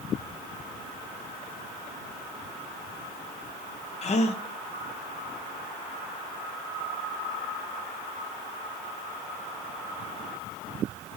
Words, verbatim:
(no speech)